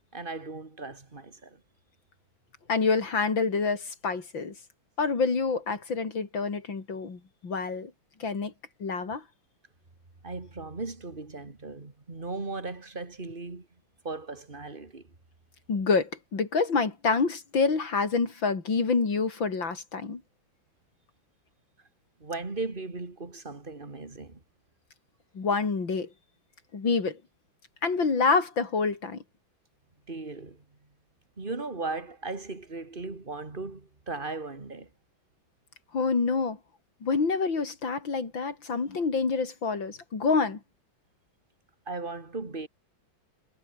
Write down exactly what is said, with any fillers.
and I don't trust myself. And you'll handle the spices? Or will you accidentally turn it into volcanic lava? I promise to be gentle. No more extra chili for personality. Good, because my tongue still hasn't forgiven you for last time. One day we will cook something amazing. One day, we will. And we'll laugh the whole time. Deal. You know what? I secretly want to try one day. Oh no, whenever you start like that, something dangerous follows. Go on. I want to bake